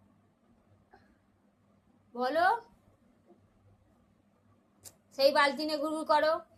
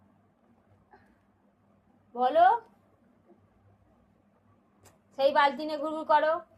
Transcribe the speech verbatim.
বলো, সেই বালতি নিয়ে ঘুরঘুর করো।